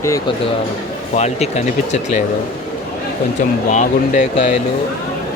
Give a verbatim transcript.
కొద్దిగా క్వాలిటీ కనిపించట్లేదు. కొంచెం బాగుండే కాయలు